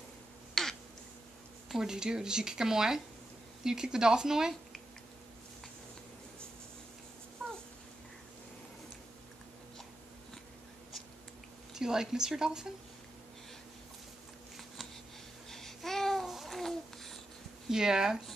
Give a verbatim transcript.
What did you do? Did you kick him away? Did you kick the dolphin away? Do you like Mister Dolphin? Yeah.